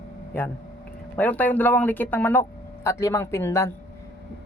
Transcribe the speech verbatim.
Yan. Mayroon tayong dalawang likit ng manok at limang pindan.